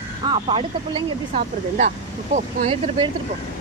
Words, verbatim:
ஆ அப்போ அடுத்த பிள்ளைங்க எப்படி சாப்பிட்றது? இந்தா போ, எடுத்துகிட்டு போய் எடுத்துகிட்டு போ.